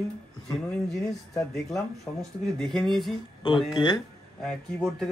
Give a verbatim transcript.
Genuine জিনিস যা দেখলাম সমস্ত কিছু দেখে নিয়েছি। ওকে কিবোর্ড থেকে